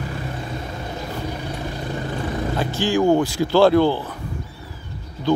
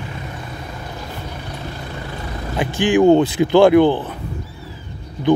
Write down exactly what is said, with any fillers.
Aqui o escritório